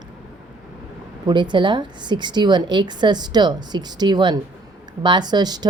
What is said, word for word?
पुढे चला sixty one एकसष्ट सिक्स्टी वन बासष्ट